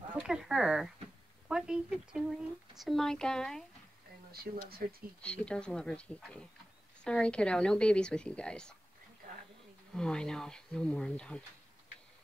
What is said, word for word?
Look at her. What are you doing to my guy? I know, she loves her tiki. She does love her tiki. Sorry, kiddo. No babies with you guys. Oh, I know. No more. I'm done.